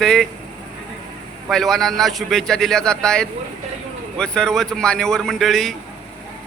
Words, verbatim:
ते पैलवानांना शुभेच्छा दिल्या जात आहेत व सर्वच मान्यवर मंडळी